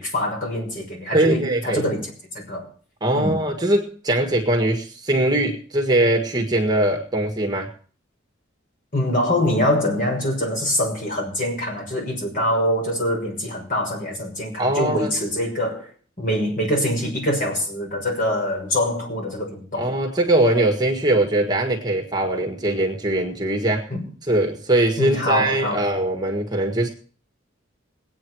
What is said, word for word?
发那个链接给你，他就会他就跟你讲解这个。哦，就是讲解关于心率这些区间的东西吗？嗯，然后你要怎样，就是真的是身体很健康啊，就是一直到就是年纪很大，身体还是很健康，就维哦持这个每每个星期一个小时的这个 Zone Two 的这个运动。哦，这个我很有兴趣，我觉得等下你可以发我链接研究研究一下。嗯是，所以嗯，是在好好。呃，我们可能就是